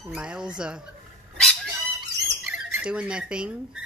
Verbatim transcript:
Males are doing their thing.